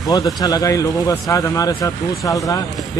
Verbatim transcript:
बहुत अच्छा लगा इन लोगों का साथ, हमारे साथ दो साल रहा।